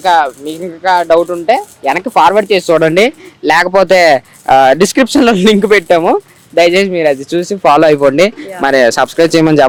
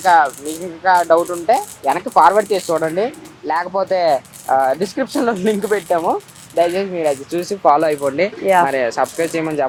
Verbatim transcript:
ఇంకా మీకు ఇంకా డౌట్ ఉంటే వెనక్కి ఫార్వర్డ్ చేసి చూడండి, లేకపోతే డిస్క్రిప్షన్ లో లింక్ పెట్టాము, దయచేసి మీరు అది చూసి ఫాలో అయిపోండి. మరి సబ్స్క్రైబ్ చేయమని